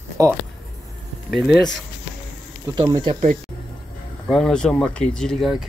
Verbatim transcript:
Ó, beleza? Totalmente apertado. Agora nós vamos aqui desligar aqui